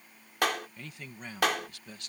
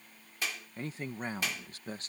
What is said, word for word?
Anything round is best